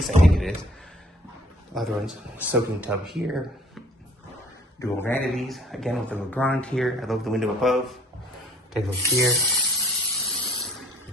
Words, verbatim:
I think it is. Other one's soaking tub here. Dual vanities, again with the Legrand here. I love the window above. Take a look here.